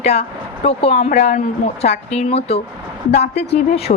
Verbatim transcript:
Toko আমড়ার চাটনির মতো দাঁতে জিভে